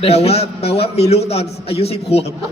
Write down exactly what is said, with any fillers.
แปลว่าแปลว่ามีลูกตอนอายุสิบขวบ